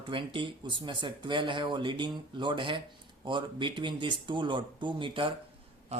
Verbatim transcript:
twenty, उसमें से twelve है वो लीडिंग लोड है और between this to load to metre